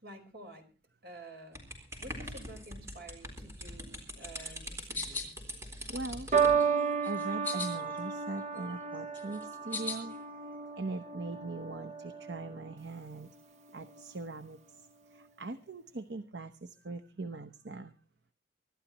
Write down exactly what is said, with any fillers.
Like what? Uh, what did the book inspire you to do uh, recently? Well, I read a novel set in a pottery studio, and it made me want to try my hand at ceramics. I've been taking classes for a few months now.